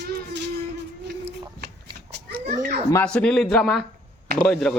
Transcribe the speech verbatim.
Maso ni Lidra ma. Bro, Lidra ko.